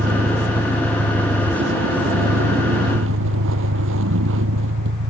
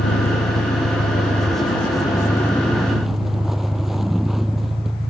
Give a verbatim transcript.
(no speech)